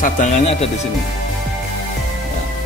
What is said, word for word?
cadangannya ada di sini.